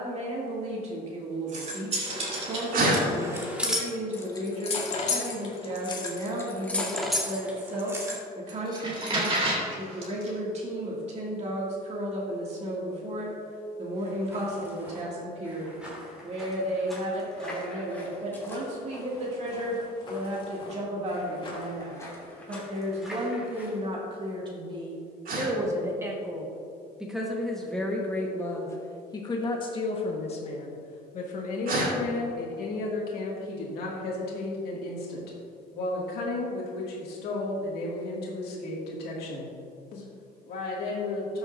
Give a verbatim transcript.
A man believed him capable of defeat, plunged into the region, having looked down and now he led itself, the concrete block, with the regular team of ten dogs curled up in the snow before it, the more impossible the task appeared. Where they had it, but once we hit the treasure, we'll have to jump about and find out. But there's one thing not clear to me. There was an echo. Because of his very great love, he could not steal from this man, but from any other man in any other camp he did not hesitate an instant, while the cunning with which he stole enabled him to escape detection. Why, then we'll talk